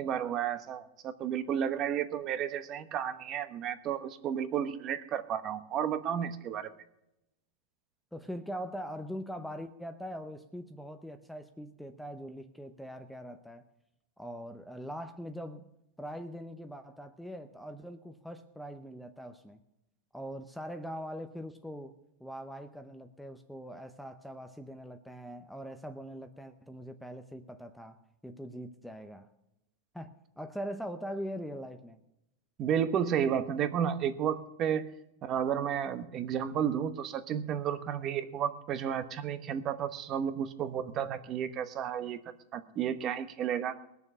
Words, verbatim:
बार हुआ है ऐसा। ऐसा तो बिल्कुल लग रहा है ये तो मेरे जैसा ही कहानी है, मैं तो इसको बिल्कुल रिलेट कर पा रहा हूँ। और बताओ ना इसके बारे में। तो फिर क्या होता है, अर्जुन का बारी आता है और स्पीच बहुत ही अच्छा स्पीच देता है जो लिख के तैयार किया रहता है। और लास्ट में जब प्राइज देने की बात आती है तो अर्जुन को फर्स्ट प्राइज मिल जाता है उसमें। और सारे गांव वाले फिर उसको वाहवाही करने लगते हैं, उसको ऐसा अच्छा वासी देने लगते हैं और ऐसा बोलने लगते हैं तो मुझे पहले से ही पता था ये तो जीत जाएगा। अक्सर ऐसा होता भी है रियल लाइफ में। बिल्कुल सही बात है। देखो ना, एक वक्त पे अगर मैं एग्जांपल दूं तो सचिन तेंदुलकर भी एक वक्त पे जो है अच्छा नहीं खेलता था, तो सब लोग उसको बोलता था कि ये कैसा है, ये कच- ये क्या ही खेलेगा।